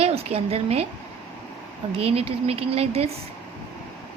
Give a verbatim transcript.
उसके अंदर में again it is making like this,